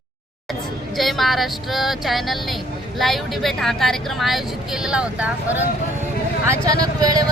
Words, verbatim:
जय Maharashtra चॅनलने live debate हा कार्यक्रम आयोजित केलेला होता, परंतु अचानक वेळेवर